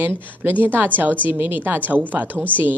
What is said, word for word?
轮天大桥及明里大桥无法通行。